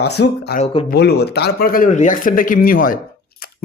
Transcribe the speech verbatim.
আসুক আর ওকে বলবো, তারপর খালি ওর রিয়াকশানটা কেমনি হয়